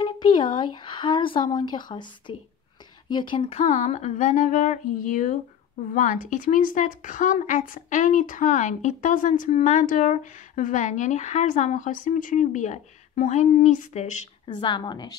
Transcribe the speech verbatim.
بیای هر زمان که خواستی. You can come whenever you want. It means that come at any time. It doesn't matter when. یعنی هر زمان خواستی میتونی بیای. مهم نیستش زمانش.